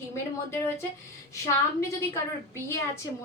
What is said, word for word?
থিমের মধ্যে রয়েছে। সামনে যদি কারোর বিয়ে আছে